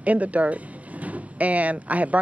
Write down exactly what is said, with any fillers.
in the dirt, and I had burned